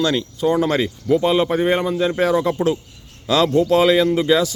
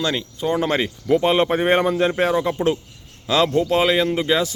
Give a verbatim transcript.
ఉందని చూడండి. మరి భూపాల్లో పదివేల మంది చనిపోయారు ఒకప్పుడు. భూపాల యందు గ్యాస్